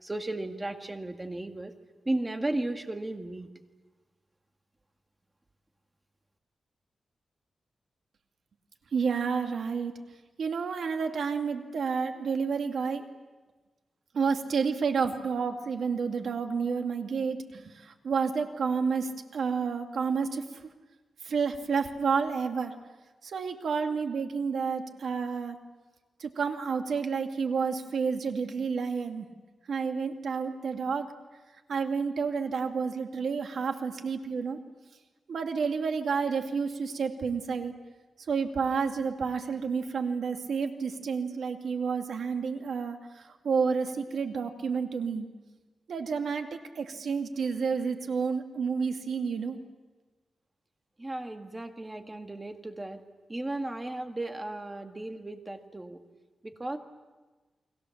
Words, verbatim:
social interaction with the neighbors we never usually meet. Yeah, right. You know, another time with the delivery guy was terrified of dogs, even though the dog near my gate was the calmest, uh, calmest f- fl- fluff ball ever. So he called me, begging that uh, to come outside like he was faced a deadly lion. I went out. The dog. I went out, and the dog was literally half asleep. You know, but the delivery guy refused to step inside. So he passed the parcel to me from the safe distance, like he was handing uh, over a secret document to me. The dramatic exchange deserves its own movie scene, you know. Yeah, exactly. I can relate to that. Even I have de- uh, deal with that too, because